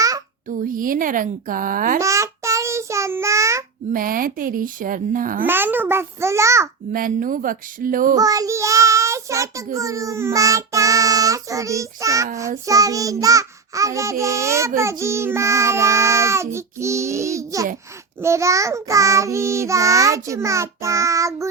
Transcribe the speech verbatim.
तू ही निरंकार, मैं तेरी शरणा, मैं तेरी शरणा, मैनू बख्श लो, मैनू बख्श लो। बोलिए सतगुरु माता सुदीक्षा सविंदा हरदेव जी महाराज की जय। निरंकारी राज माता